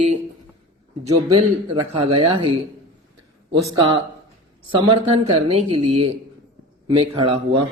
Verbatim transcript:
जो बिल रखा गया है उसका समर्थन करने के लिए मैं खड़ा हुआ।